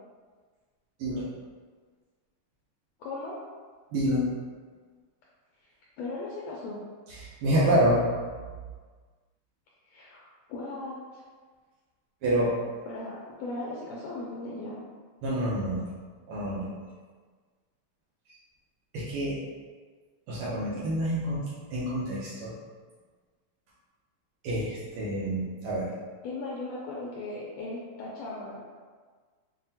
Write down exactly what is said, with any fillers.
Dilo, ¿Cómo? dilo. Pero no se casó. Mija, claro, What? pero Pero, pero ella no se casó, ¿me entendés ya? no, no, no, no, no. No, no, no, no. Es que, o sea, para meterte más en, con- en contexto, este, a ver, Es más, yo me acuerdo que esta chama